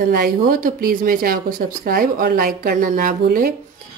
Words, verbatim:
पसंद आई हो तो प्लीज़ मेरे चैनल को सब्सक्राइब और लाइक करना ना भूलें।